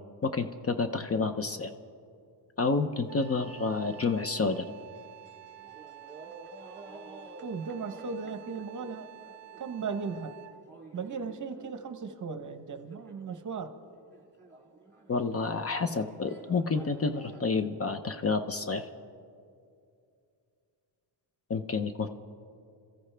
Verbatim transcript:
ممكن تنتظر تخفيضات الصيف أو تنتظر آه، الجمعة السوداء. والجمعة السوداء يا أخي يبغى لها كم باقي لها؟ باقي لها شيء كذا خمس شهور يا رجال، مشوار. والله حسب، ممكن تنتظر طيب آه، تخفيضات الصيف يمكن يكون